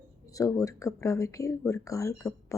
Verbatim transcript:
so ஒரு cup ரவைக்கு ஒரு கால் cup